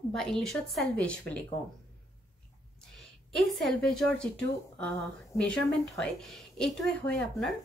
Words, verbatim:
বা ইংলিছত সেলভেজ বুলি কওঁ এই সেলভেজৰ যেটো মেজাৰমেন্ট হয় এইটোৱে হয় আপোনাৰ